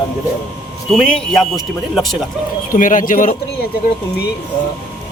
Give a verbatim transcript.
तुम्ही या गोष्टीमध्ये लक्ष घातलं पाहिजे. तुम्ही राज्यभर याच्याकडे तुम्ही